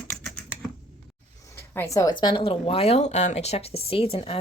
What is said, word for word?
All right, so it's been a little while. Um, I checked the seeds, and as